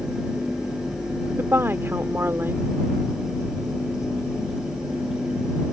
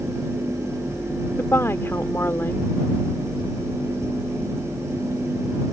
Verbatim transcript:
Goodbye, Count Marlanx.